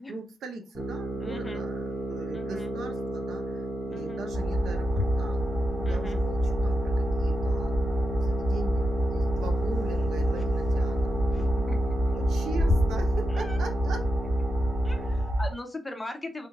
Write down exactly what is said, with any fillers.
Ну, вот столица, да, города, Мгм. э, Мгм. государства, да, и Мгм. даже нет аэропорта. Я уже Мгм. молчу там про какие-то заведения, вот здесь два боулинга и два кинотеатра. Ну, честно. А, ну, супермаркеты